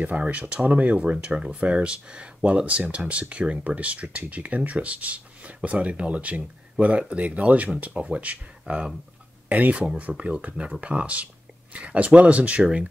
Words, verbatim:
of Irish autonomy over internal affairs, while at the same time securing British strategic interests, without acknowledging, without the acknowledgement of which um, any form of repeal could never pass, as well as ensuring